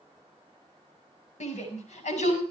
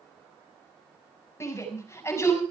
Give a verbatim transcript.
leaving, and you'll